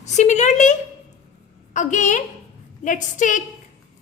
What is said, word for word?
Similarly, again, let's take